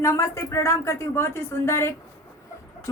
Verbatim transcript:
नमस्ते, प्रणाम करती हूँ। बहुत ही सुंदर एक